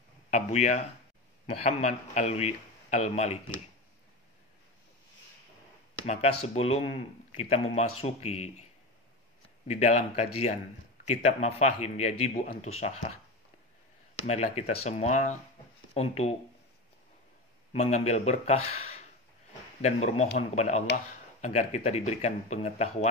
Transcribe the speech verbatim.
Abuya Muhammad Alwi Al-Maliki. Maka sebelum kita memasuki di dalam kajian kitab Mafahim Yajibu an Tusahhah, marilah kita semua untuk mengambil berkah dan bermohon kepada Allah agar kita diberikan pengetahuan